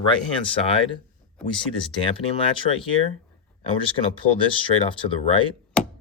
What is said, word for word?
Right hand side, we see this dampening latch right here, and we're just gonna pull this straight off to the right.